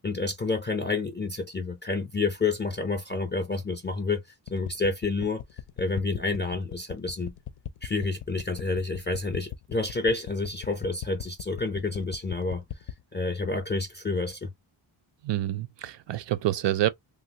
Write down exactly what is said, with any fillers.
Und es kommt auch keine Eigeninitiative, kein wie er früher es gemacht hat, immer fragen, ob er was mit uns machen will, sondern wirklich sehr viel nur, äh, wenn wir ihn einladen. Das ist halt 'n bisschen schwierig, bin ich ganz ehrlich. Ich weiß halt nicht, du hast schon recht an sich, ich hoffe, dass es halt sich zurückentwickelt so 'n bisschen, aber, äh, ich habe aktuell nicht das Gefühl, weißt du? Mhm. Ah, ich glaube, du hast ja sehr